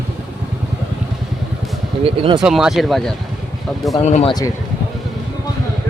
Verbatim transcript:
এগুলো সব মাছের বাজার, সব দোকানগুলো মাছের।